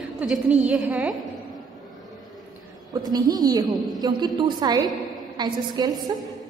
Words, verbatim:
तो जितनी ये है उतनी ही ये हो, क्योंकि टू साइड आइसोस्केल्स